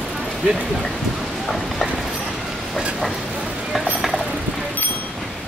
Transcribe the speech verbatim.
Bien.